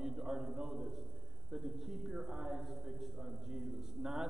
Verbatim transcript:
You already know this. But to keep your eyes fixed on Jesus, not